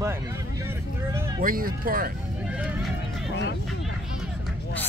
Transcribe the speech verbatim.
Button. Where you park?